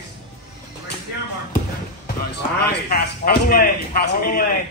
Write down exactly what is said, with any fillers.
Nice, nice pass. All the way, all the way.